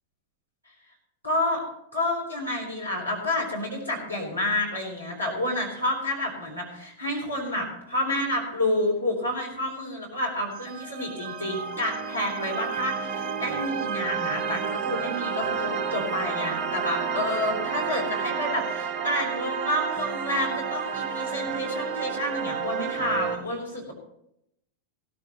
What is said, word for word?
ก็ก็ยังไงดีล่ะเราก็อาจจะไม่ได้จัดใหญ่มากอะไรอย่างเงี้ยแต่อ้วนอ่ะชอบแค่แบบเหมือนแบบให้คนแบบพ่อแม่รับรู้ผูกข้อไม้ข้อมือแล้วก็แบบเอาเพื่อนที่สนิทจริงๆการแพลนไว้ว่าถ้าได้มีงานนะแต่ก็คือไม่มีก็คือจบไปเนี่ยแต่แบบเออถ้าเกิดจะให้ไปแบบแต่งโรงแรมโรงแรมจะต้องมี presentation อย่างเงี้ยอ้วนไม่ทำอ้วนรู้สึกแบบ